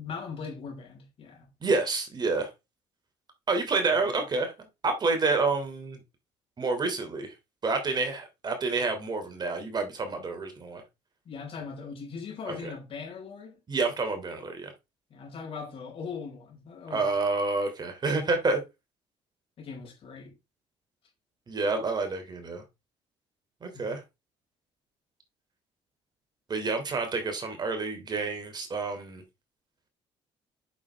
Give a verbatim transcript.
Mount and Blade Warband. Yeah. Yes. Yeah. Oh, you played that? early- Okay. I played that um more recently, but I think they I think they have more of them now. You might be talking about the original one. Yeah, I'm talking about the O G because you're probably thinking Okay. of Bannerlord. Yeah, I'm talking about Bannerlord. Yeah. Yeah, I'm talking about the old one. Oh, Oh, okay. that game was great. Yeah, I, I like that game though. Okay. But yeah, I'm trying to think of some early games. Um,